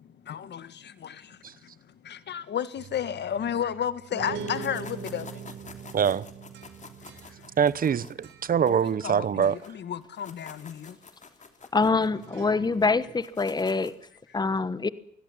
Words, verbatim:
I don't know what she wants. What she said? I mean, what what was said? I, I heard a little bit of it. Yeah. Aunties, tell her what we were talking about. I mean, what come down here? Um, well, you basically asked um if